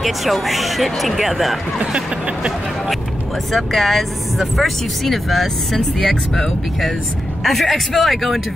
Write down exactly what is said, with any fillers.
Get your shit together. What's up, guys? This is the first you've seen of us since the expo, because after expo I go into